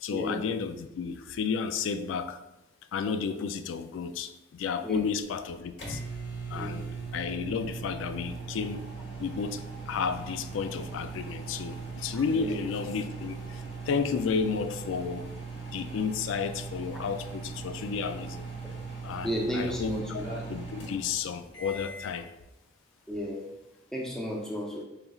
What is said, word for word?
So at the end of the day, failure and setback are not the opposite of growth. They are always part of it. And I love the fact that we came, we both have this point of agreement. So it's really a lovely thing. Thank you very much for the insights, for your output. It was really amazing. And Yeah, thank I you so hope much for that we that. could do this some other time. Yeah, thanks so much too also.